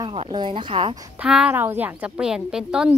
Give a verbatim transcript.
ตลอดเลยนะคะถ้าเราอยากจะเปลี่ยนเป็นต้น